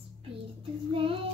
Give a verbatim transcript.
Espírito vem.